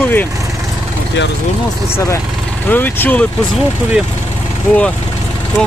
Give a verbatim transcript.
От я розвернувся себе. Ви відчули по звукові, по